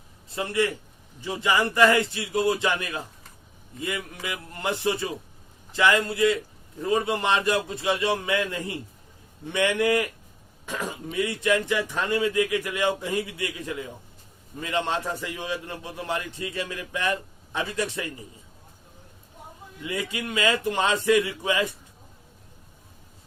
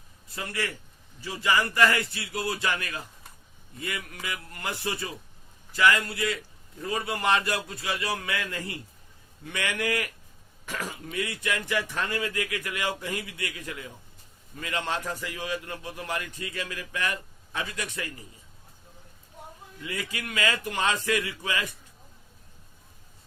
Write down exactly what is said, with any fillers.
समझे? जो जानता है इस चीज को वो जानेगा। ये मत सोचो चाहे मुझे रोड पे मार जाओ कुछ कर जाओ, मैं नहीं, मैंने मेरी चैन चाहे थाने में दे के चले आओ, कहीं भी दे के चले आओ, मेरा माथा सही हो गया तुमने वो तुम्हारी ठीक है, मेरे पैर अभी तक सही नहीं है, लेकिन मैं तुम्हारे से रिक्वेस्ट